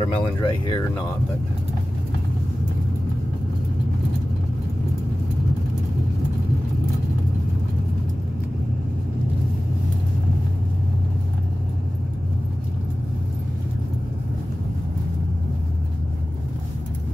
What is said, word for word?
watermelons right here or not, but